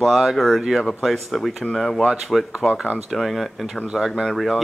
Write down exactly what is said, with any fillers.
blog, or do you have a place that we can uh, watch what Qualcomm's doing in terms of augmented reality?